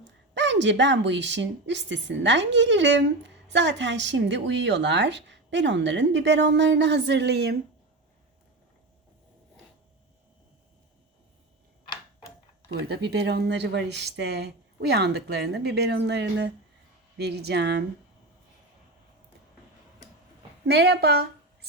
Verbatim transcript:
Bence ben bu işin üstesinden gelirim. Zaten şimdi uyuyorlar. Ben onların biberonlarını hazırlayayım. Burada biberonları var işte. Uyandıklarında biberonlarını vereceğim. Merhaba.